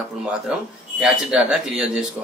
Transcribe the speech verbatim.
అప్పుడు మాత్రం catch data clear చేసుకోవాలి.